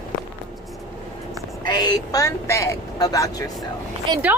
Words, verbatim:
A fun fact about yourself. And don't